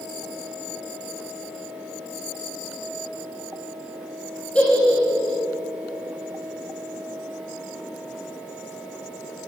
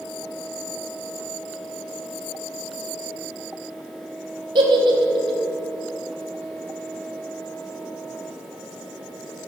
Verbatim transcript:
(no speech)